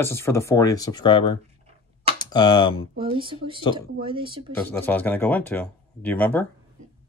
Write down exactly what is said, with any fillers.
This is for the fortieth subscriber. Um, what are we supposed so, to? What are they supposed that's, to? That's what I was gonna go into. Do you remember?